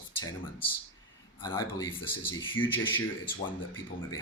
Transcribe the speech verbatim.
of tenements. And I believe this is a huge issue. It's one that people maybe